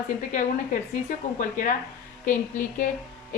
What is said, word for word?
Siempre que hago un ejercicio con cualquiera que implique